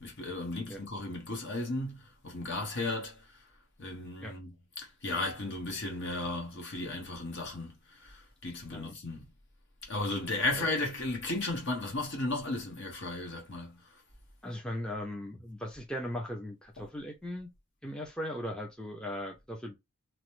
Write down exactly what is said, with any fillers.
Ich, äh, am liebsten koche ich mit Gusseisen auf dem Gasherd. Ja. Ähm, ja, ich bin so ein bisschen mehr so für die einfachen Sachen, die zu benutzen. Aber so der Airfryer, das klingt schon spannend. Was machst du denn noch alles im Airfryer, sag mal? Also ich meine, ähm, was ich gerne mache, sind Kartoffelecken im Airfryer oder halt so äh, Kartoffel